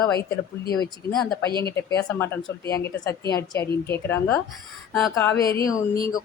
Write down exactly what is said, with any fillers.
வயிற்றில் புள்ளியை வச்சுக்கின்னு அந்த பையன்கிட்ட பேச மாட்டேன்னு சொல்லிட்டு என்கிட்ட சத்தியம் அடிச்சு அடின்னு கேட்குறாங்க. காவேரி நீங்கள்